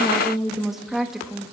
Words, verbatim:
Now we need the most practical.